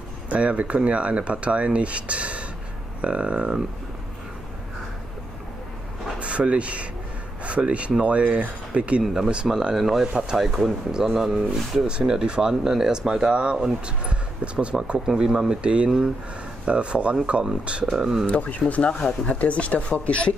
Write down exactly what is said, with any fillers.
Naja, wir können ja eine Partei nicht äh, völlig, völlig neu beginnen. Da müsste man eine neue Partei gründen, sondern es sind ja die vorhandenen erstmal da und jetzt muss man gucken, wie man mit denen äh, vorankommt. Ähm Doch, ich muss nachhaken. Hat der sich davor geschickt